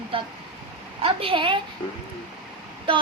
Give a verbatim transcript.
अब है